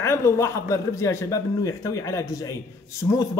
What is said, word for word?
عامل نلاحظ للربز يا شباب انه يحتوي على جزئين، سموث